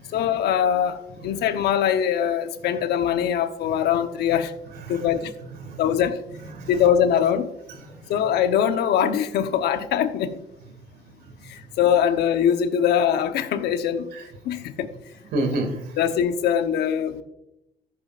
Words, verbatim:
So uh, inside mall, I uh, spent the money of around three or two five thousand, three thousand around. So I don't know what what happened. So and uh, use it to the accommodation, Mhm. dressings and uh,